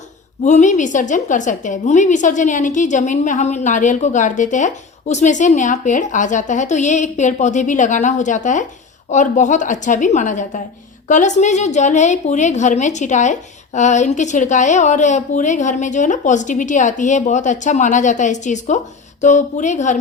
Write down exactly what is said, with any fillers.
भूमि विसर्जन कर सकते हैं। भूमि विसर्जन यानी कि जमीन में हम नारियल को गाड़ देते हैं, उसमें से नया पेड़ आ जाता है, तो ये एक पेड़ पौधे भी लगाना हो जाता है और बहुत अच्छा भी माना जाता है। कलश में जो जल है पूरे घर में छिटाए, इनके छिड़काए और पूरे घर में जो है ना पॉजिटिविटी आती है, बहुत अच्छा माना जाता है इस चीज़ को। तो पूरे घर